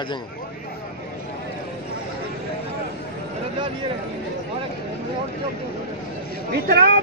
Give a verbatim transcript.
आ जाएंगे।